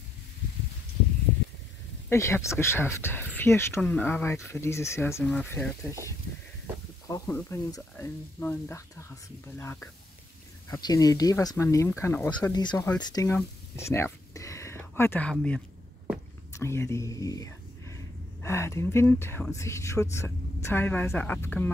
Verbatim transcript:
Ich habe es geschafft. Vier Stunden Arbeit für dieses Jahr sind wir fertig. Wir brauchen übrigens einen neuen Dachterrassenbelag. Habt ihr eine Idee, was man nehmen kann, außer diese Holzdinger? Das nervt. Heute haben wir hier die, äh, den Wind- und Sichtschutz teilweise abgemacht.